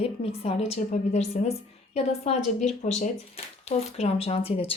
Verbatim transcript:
Mikserle çırpabilirsiniz ya da sadece bir poşet toz krem şanti ile